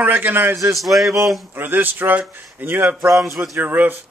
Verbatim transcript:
recognize this label or this truck and you have problems with your roof,